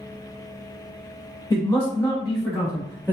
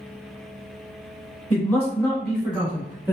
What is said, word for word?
It must not be forgotten that